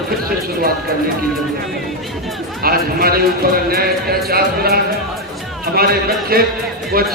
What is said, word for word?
फिर से शुरुआत करने की जरूरत है। आज हमारे ऊपर अन्याय अत्याचार हो रहा है, हमारे बच्चे वो